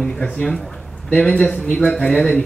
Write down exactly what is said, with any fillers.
comunicación deben de asumir la tarea de